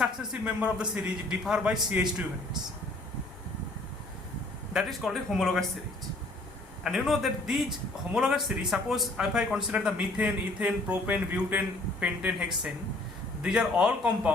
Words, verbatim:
successive member of the series differ by C H two units. That is called a homologous series. And you know that these homologous series, suppose if I consider the methane, ethane, propane, butane, pentane, hexane, these are all compounds